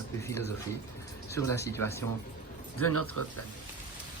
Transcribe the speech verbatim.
de philosophie sur la situation de notre planète.